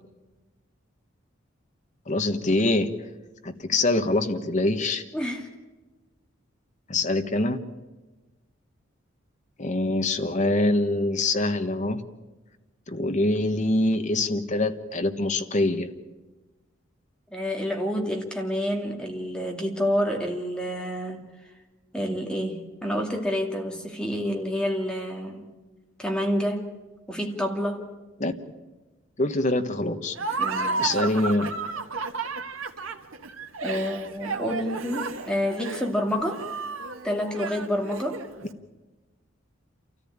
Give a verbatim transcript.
خلاص انت ايه؟ هتكسبي خلاص ما تقلقيش. هسألك انا. إيه سؤال سهل اهو. تقولي لي اسم ثلاث آلات موسيقية. آه، العود، الكمان، الجيتار، ال ال ايه انا قلت ثلاثة، بس في ايه اللي هي الكمانجة، وفي الطبلة. لا، قلت ثلاثة خلاص. اسأليني يلا. آه، قولي. آه، ليك في البرمجة، ثلاث لغات برمجة.